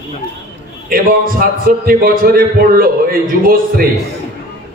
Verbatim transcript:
এবং সাতষট্টি বছরে পড়লো এই যুবশ্রী।